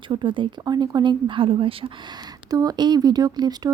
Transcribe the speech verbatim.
ছোটোদেরকে অনেক অনেক ভালোবাসা। তো এই ভিডিও ক্লিপসটা